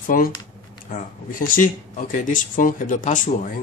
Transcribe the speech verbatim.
phone. Uh, we can see, okay, this phone have the password.